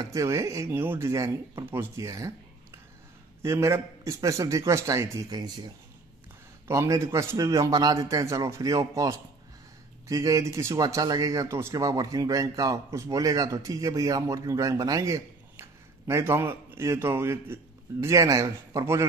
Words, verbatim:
करते हुए एक न्यू डिज़ाइन प्रपोज किया है। ये मेरा स्पेशल रिक्वेस्ट आई थी कहीं से, तो हमने रिक्वेस्ट में भी हम बना देते हैं, चलो फ्री ऑफ कॉस्ट, ठीक है। यदि किसी को अच्छा लगेगा तो उसके बाद वर्किंग ड्राइंग का कुछ बोलेगा तो ठीक है भैया, हम वर्किंग ड्राइंग बनाएंगे, नहीं तो हम ये तो ये डिज़ाइन है प्रपोजल